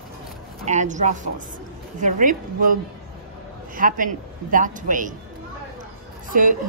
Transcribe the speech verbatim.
add ruffles. The rib will happen that way. So